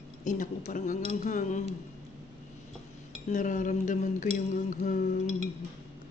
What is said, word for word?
Ay naku, parang ang anghang. Nararamdaman ko yung anghang.